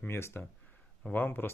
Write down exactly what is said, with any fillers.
место. Вам просто